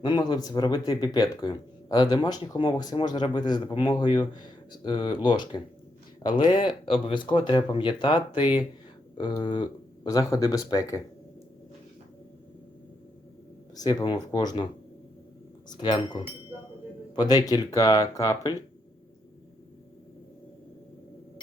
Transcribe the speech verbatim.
Ми могли б це робити піпеткою. Але в домашніх умовах це можна робити за допомогою е, ложки. Але обов'язково треба пам'ятати е, заходи безпеки. Всипаємо в кожну склянку по декілька капель.